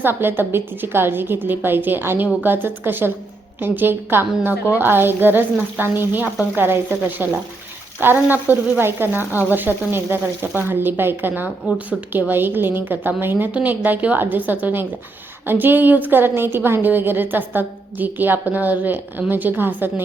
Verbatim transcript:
आपल्या तब्येतीची काळजी घेतली पाहिजे आणि उगाचच कशाला जे काम नको आहे गरज नसतानाही आपण करायचं कशाला. कारण ना पूर्वी बायकांना वर्षातून एकदा करायचं, पण हल्ली बायकांना उठसूट केव्हाही क्लिनिंग करता, महिन्यातून एकदा किंवा आठ दिवसातून एकदा. जी यूज करत नाही ती भांडी वगैरेच असतात जी की आपण म्हणजे घासत नाही.